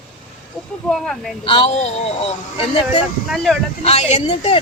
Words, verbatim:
ഉപ്പ് പോകാൻ വേണ്ടി. ആ ഓ ഓ ഓ എന്നിട്ട് നല്ല വെള്ളത്തിൽ എന്നിട്ട്